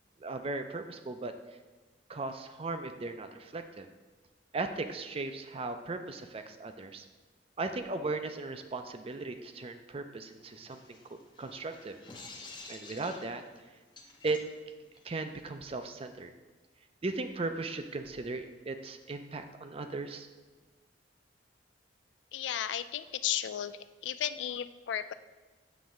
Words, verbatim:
uh, very purposeful but cause harm if they're not reflective. Ethics shapes how purpose affects others. I think awareness and responsibility to turn purpose into something co- constructive, and without that, it can become self centered. Do you think purpose should consider its impact on others? Yeah, I think it should, even if purpose